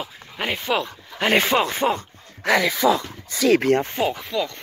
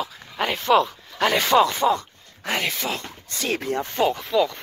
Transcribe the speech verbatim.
Allez, fort. Allez, fort, fort. Allez, fort. C'est bien, fort, fort.